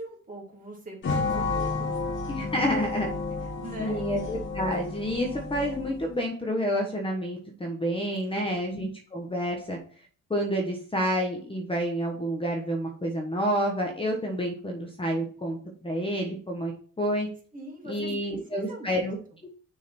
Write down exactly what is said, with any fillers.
um pouco você. Sim, é verdade. E isso faz muito bem para o relacionamento também, né, a gente conversa quando ele sai e vai em algum lugar ver uma coisa nova, eu também quando saio conto para ele como é que foi, Sim, vocês e eu precisam espero disso. que